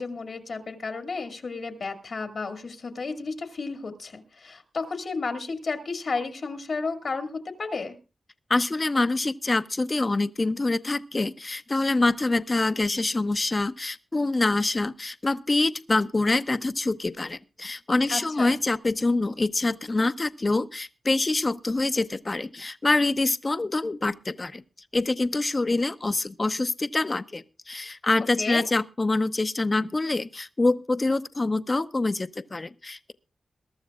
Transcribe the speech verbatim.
যে মনের চাপের কারণে শরীরে ব্যথা বা অসুস্থতা এই জিনিসটা ফিল হচ্ছে, তখন সেই মানসিক চাপ কি শারীরিক সমস্যারও কারণ হতে পারে? আসলে মানসিক চাপ যদি অনেকদিন ধরে থাকে, তাহলে মাথা ব্যথা, গ্যাসের সমস্যা, ঘুম না আসা বা পেট বা গোড়ায় ব্যথা ঝুঁকি বাড়ে। অনেক আচ্ছা। সময় চাপের জন্য ইচ্ছা না থাকলেও পেশি শক্ত হয়ে যেতে পারে বা হৃদস্পন্দন বাড়তে পারে। এতে কিন্তু শরীরে অস- অস্বস্তিটা লাগে। আর ওকে। তাছাড়া চাপ কমানোর চেষ্টা না করলে রোগ প্রতিরোধ ক্ষমতাও কমে যেতে পারে।